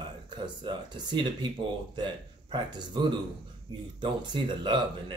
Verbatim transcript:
Because uh, to see the people that practice voodoo, you don't see the love in that.